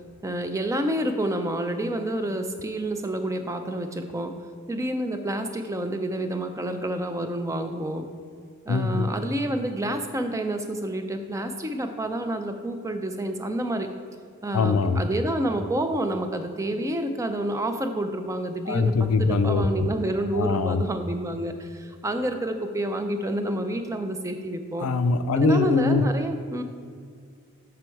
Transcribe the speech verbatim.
அ எல்லாமே இருக்கும். நம்ம ஆல்ரெடி வந்து ஒரு ஸ்டீல்ன்னு சொல்லக்கூடிய பாத்திரம் வச்சிருக்கோம். திடீர்னு இந்த பிளாஸ்டிக்ல வந்து விதவிதமா கலர் கலரா வரும்ன்னு வாங்குவோம். அ ம்ஹ்ம். அதிலேயே வந்து கிளாஸ் கண்டெய்னர்ஸ்ன்னு சொல்லிட்டு பிளாஸ்டிக் டப்பா தான் ஆனா அதில பூக்கள் டிசைன்ஸ் அந்த மாரி. அ ஆமா. அதே தான் நம்ம போவோம். நமக்கு அது தேவையே இருக்காது. ஒண்ணு ஆஃபர் போட்டிருப்பாங்க. ஆ திடீர்னு பத்து தூக்கிட்டு டப்பா வந்துருவோம். வாங்குனீங்கன்னா வெறும் ஆ. நூறு ரூபா தான் அப்டிம்பாங்க. அங்க இருக்கிற குப்பைய வாங்கிட்டு வந்து நம்ம வீட்ல வந்து சேர்த்தி வைப்போம். ஆமா. அது இதனால அந்த நெறைய ம்.